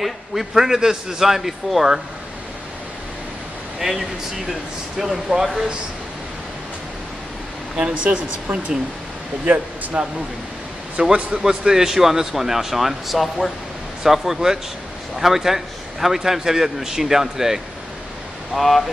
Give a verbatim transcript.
We, we printed this design before. And you can see that it's still in progress. And it says it's printing, but yet it's not moving. So what's the, what's the issue on this one now, Sean? Software. Software glitch? Software how many times? How many times have you had the machine down today? Uh,